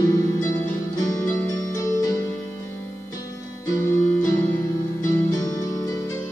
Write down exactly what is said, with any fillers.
(no speech)